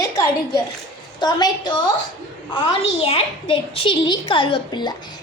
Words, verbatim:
கடுகு, tomato, onion, red chilli, கருவேப்பிலை.